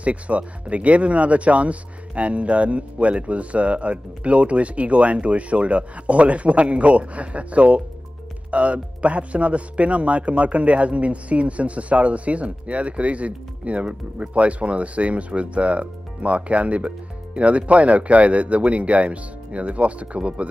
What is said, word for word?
six for, but they gave him another chance, and uh, well, it was uh, a blow to his ego and to his shoulder all at one go. So uh, perhaps another spinner. Michael Markanday hasn't been seen since the start of the season. Yeah, they could easily, you know, re replace one of the seamers with uh, Markanday, but you know, they're playing okay. They're, they're winning games. You know, they've lost a couple, but